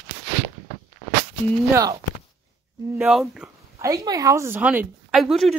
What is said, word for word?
No. No. I think my house is haunted. I literally just